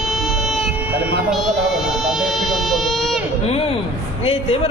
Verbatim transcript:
তাহলে মাথা কথা লাগবে না, তাহলে একটু কম করবে। হুম এই